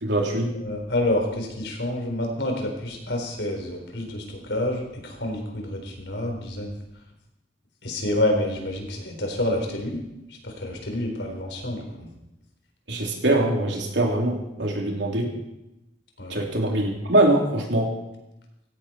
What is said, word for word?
C'est gratuit. Euh, alors, qu'est-ce qui change? Maintenant, avec la puce A seize, plus de stockage, écran liquide Retina, design. Et c'est, ouais, mais j'imagine que c'est ta soeur, elle a acheté lui. J'espère qu'elle a acheté lui et pas l'ancien, du coup. J'espère, hein, moi, j'espère vraiment. Là, je vais lui demander Ouais. directement. Mais il est pas mal, hein, franchement.